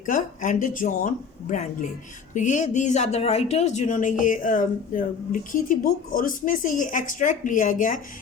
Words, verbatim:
And John ब्रैंडले। तो ये these are the writers जिन्होंने ये uh, लिखी थी बुक, और उसमें से ये एक्सट्रैक्ट लिया गया